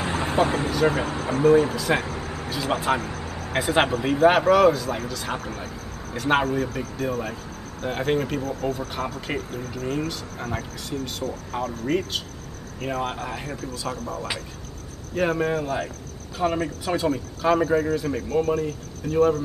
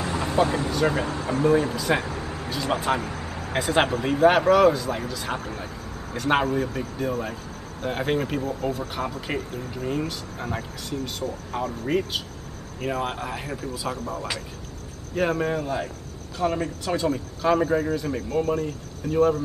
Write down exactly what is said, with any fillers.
I fucking deserve it a million percent. It's just about timing. And since I believe that, bro, it's like, it just happened. Like, it's not really a big deal. Like, I think when people overcomplicate their dreams and like it seems so out of reach, you know, I, I hear people talk about like, yeah, man, like, Conor, somebody told me Conor McGregor is gonna make more money than you'll ever